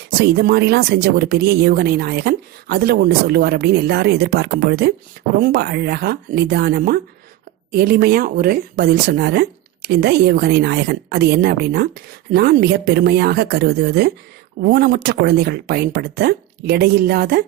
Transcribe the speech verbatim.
So இது மாதிரிலாம் செஞ்ச ஒரு பெரிய ஏவுகணை நாயகன் அதில் ஒன்று சொல்லுவார் அப்படின்னு எல்லாரும் எதிர்பார்க்கும் பொழுது ரொம்ப அழகாக நிதானமாக எளிமையாக ஒரு பதில் சொன்னார் இந்த ஏவுகணை நாயகன். அது என்ன அப்படின்னா, நான் மிக பெருமையாக கருதுவது ஊனமுற்ற குழந்தைகள் பயன்படுத்த எடையில்லாத